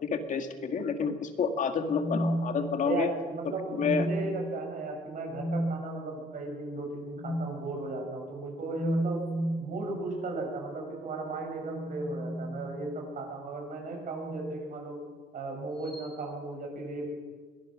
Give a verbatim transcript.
ठीक है टेस्ट के लिए, लेकिन इसको आदत मत बनाओ, आदत बनाओगे तो मतलब मैं मुझे ये लगता है ना यार कि मैं घर का खाना मतलब कई दिन दो तीन दिन खाता हूँ, बोर हो जाता हूँ, तो मुझको ये मतलब मूड बूस्टर लगता है, मतलब कि तुम्हारा माइंड एकदम फ्रेश हो जाता है। मैं ये सब खाता हूँ, अगर मैं नहीं खाऊं, जैसे कि मान लो मोमोज ना खाऊं या फिर ये